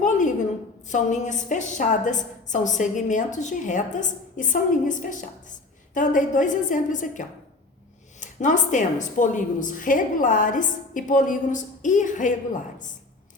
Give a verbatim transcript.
polígono. São linhas fechadas, são segmentos de retas e são linhas fechadas. Então, eu dei dois exemplos aqui, ó. Nós temos polígonos regulares e polígonos irregulares.